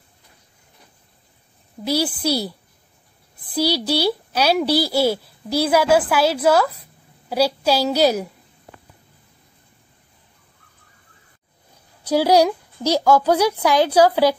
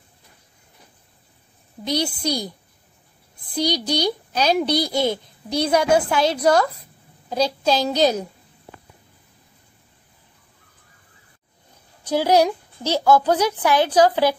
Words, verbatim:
B C, C D and D A. These are the sides of rectangle. Children, the opposite sides of rectangle